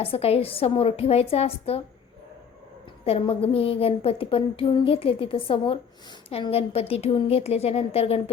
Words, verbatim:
असं काही समोर ठेवायचं असतं. तर मग मी गणपती पण ठेवून घेतले तिथं समोर आणि गणपती ठेवून घेतल्याच्या नंतर गणपती